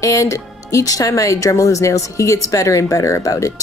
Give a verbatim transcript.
And each time I Dremel his nails, he gets better and better about it